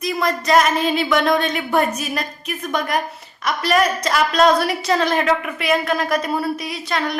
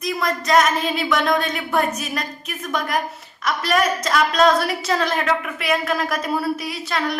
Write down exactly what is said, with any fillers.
ती मज्जा आणि ह्यांनी बनवलेली भजी नक्कीच बघा. आपल्या आपला अजून एक चॅनल आहे डॉक्टर प्रियांका नकाते म्हणून, तेही चॅनल